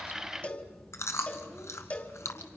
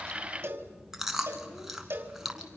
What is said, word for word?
(no speech)